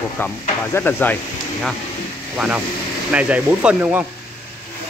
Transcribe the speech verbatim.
cột cắm và rất là dày nha các bạn không? Này dày bốn phân đúng không?